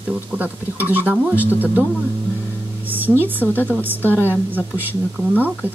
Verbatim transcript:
Ты вот куда-то приходишь домой, что-то дома, снится вот эта вот старая запущенная коммуналка.